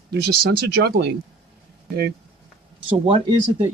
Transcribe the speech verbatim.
There's a sense of juggling. Okay. So what is it that